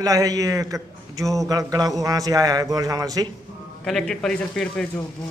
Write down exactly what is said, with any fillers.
है ये जो गड़ा वहाँ से आया है गोलझामल से कलेक्ट्रेट परिसर पेड़ पे जो